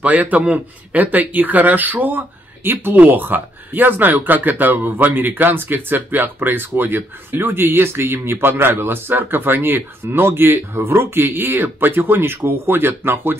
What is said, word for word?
Поэтому это и хорошо, и плохо. Я знаю, как это в американских церквях происходит. Люди, если им не понравилась церковь, они ноги в руки и потихонечку уходят, находят